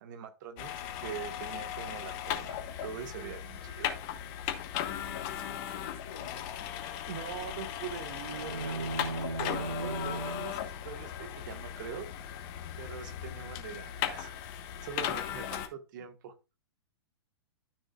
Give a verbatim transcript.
animatronics que tenía como la todo y se veía bien chido. No, no pude ir. Este que ya no creo, pero sí tenía buena idea. Solo me quedé tanto tiempo.